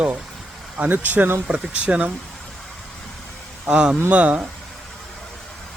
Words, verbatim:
అనుక్షణం ప్రతిక్షణం ఆ అమ్మ